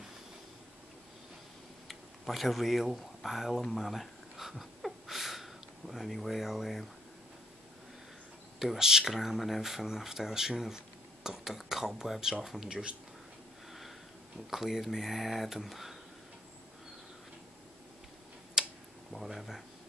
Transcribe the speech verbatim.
like a real island manor. Anyway, I'll um, do a scram and everything after. As soon as I've got the cobwebs off and just cleared my head and whatever.